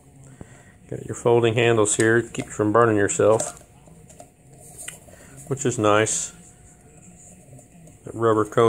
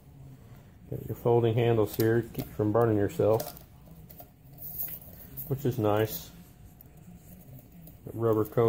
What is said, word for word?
Got your folding handles here, keep you from burning yourself, which is nice. That rubber coat